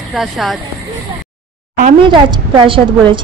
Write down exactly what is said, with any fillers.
রাজপ্রাসাদ। আমি রাজপ্রাসাদ বলেছি।